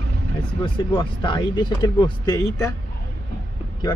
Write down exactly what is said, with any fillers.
Aí se você gostar aí, deixa aquele gostei aí, tá?